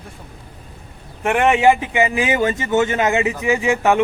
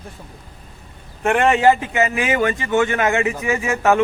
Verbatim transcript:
तर या ठिकाणी वंचित बहुजन आघाडीचे जे तालुका